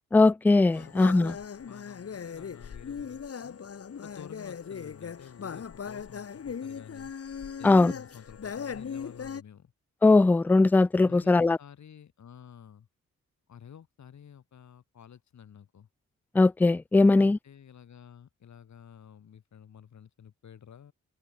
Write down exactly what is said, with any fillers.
Okay. ఆహా! ప మగరి నీద ప ఆ చివరి నోట్స్ మగరి గ మ ప ద ని ద ఉంటాయండి. అంటే అవును. రెండు సంవత్సరాలకొకసారి ద ని ద వెళ్ళేవాళ్ళం మేము. ఓహో! రెండు అలాగే సంవత్సరాలకొకసారి అలా. ఒకసారి ఆ! అలాగే ఒకసారి ఒక కాలొచ్చిందండి నాకు. ఓకే. ఏమని? అంటే ఇలాగా, ఇలాగా మీ ఫ్రెండ్ మన ఫ్రెండ్ చనిపోయాడురా